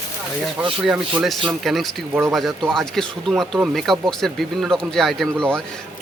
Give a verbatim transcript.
সরাসরি আমি চলে এসেছিলাম ক্যানিং স্ট্রিট বড় বাজার। তো আজকে শুধুমাত্র মেকআপ বক্সের বিভিন্ন রকম যে আইটেমগুলো হয়